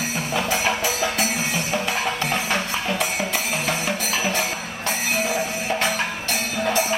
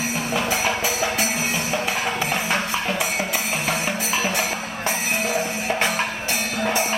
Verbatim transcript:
(no speech)